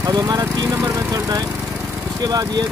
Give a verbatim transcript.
अब हमारा तीन नंबर में चल रहा है। उसके बाद ये